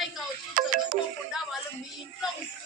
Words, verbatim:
కావచ్చు, చదువుకోకుండా వాళ్ళు మీ ఇంట్లో